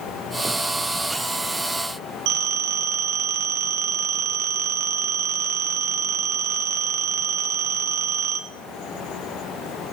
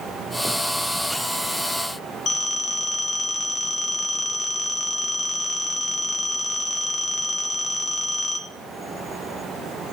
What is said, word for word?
(no speech)